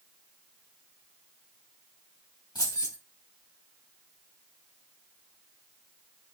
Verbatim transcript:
(no speech)